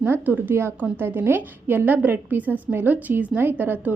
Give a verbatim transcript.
ನ ತುರಿದು ಹಾಕ್ಕೊತಾ ಇದ್ದೀನಿ. ಎಲ್ಲ ಬ್ರೆಡ್ ಪೀಸಸ್ ಮೇಲೂ ಚೀಸ್ನ ಈ ಥರ ತುರಿ